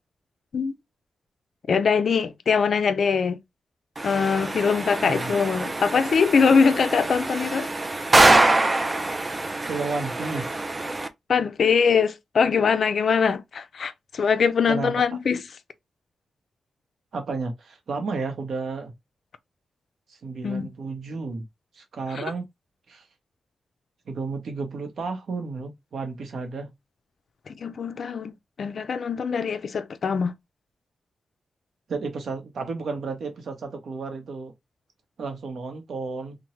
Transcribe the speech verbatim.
Hmm. Ya udah ini Tia mau nanya deh. Eh, film kakak itu apa sih film yang kakak tonton itu? Film One Piece. One Piece. Oh gimana gimana? Sebagai penonton Kenapa One Kak? Piece. Apanya? Lama ya, udah sembilan Hmm. tujuh. Sekarang sudah mau tiga puluh tahun loh One Piece ada. tiga puluh tahun. Dan kakak nonton dari episode pertama. Dan episode, tapi bukan berarti episode satu keluar itu langsung nonton.